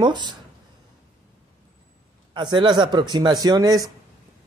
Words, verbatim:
Vamos a hacer las aproximaciones